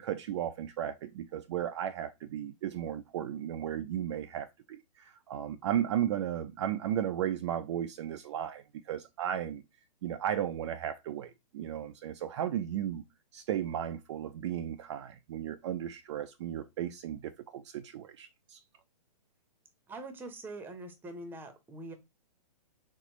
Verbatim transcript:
cut you off in traffic because where I have to be is more important than where you may have to be. Um, I'm I'm gonna I'm I'm gonna raise my voice in this line because I'm you know I don't want to have to wait. You know what I'm saying? So how do you stay mindful of being kind when you're under stress, when you're facing difficult situations? I would just say understanding that we